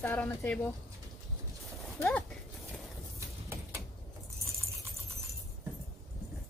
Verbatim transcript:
that on the table. Look.